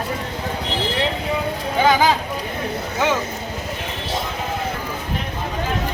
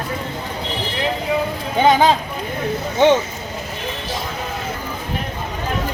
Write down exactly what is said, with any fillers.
అన్న